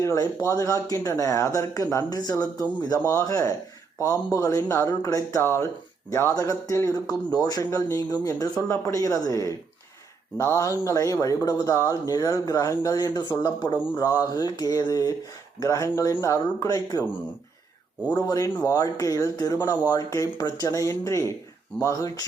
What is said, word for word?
உயிர்களை பாதுகாக்கின்றன. அதற்கு நன்றி செலுத்தும் விதமாக பாம்புகளின் அருள் கிடைத்தால் ஜாதகத்தில் இருக்கும் தோஷங்கள் நீங்கும் என்று சொல்லப்படுகிறது. நாகங்களை வழிபடுவதால் நிழல் கிரகங்கள் என்று சொல்லப்படும் ராகு கேது கிரகங்களின் அருள் கிடைக்கும். ஒருவரின் வாழ்க்கையில் திருமண வாழ்க்கை பிரச்சனையின்றி மகிழ்ச்சி